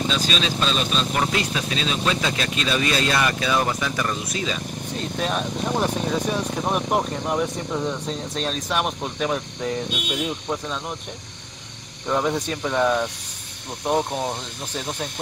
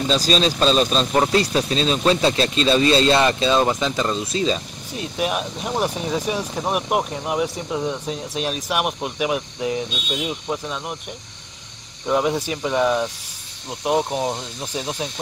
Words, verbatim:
recomendaciones para los transportistas, teniendo en cuenta que aquí la vía ya ha quedado bastante reducida? Sí, te, dejamos las señalizaciones que no le toquen, ¿no? A veces siempre señalizamos por el tema de, del peligro que puede ser en la noche, pero a veces siempre las lo toco, no sé, no se encuentra.